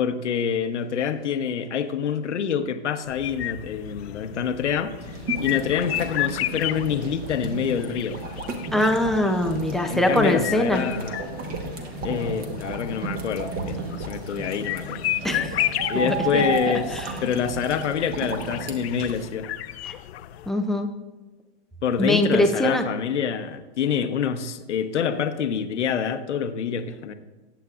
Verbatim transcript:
Porque Notre Dame tiene, hay como un río que pasa ahí en, en donde está Notre Dame, y Notre Dame está como si fuera una islita en el medio del río. Ah, mirá, ¿será con el Sena? Eh, la verdad que no me acuerdo, no sé que estuve ahí, no me acuerdo. Y después, pero la Sagrada Familia, claro, está así en el medio de la ciudad. Uh-huh. Por dentro me impresiona. La Sagrada Familia tiene unos, eh, toda la parte vidriada, todos los vidrios que están ahí.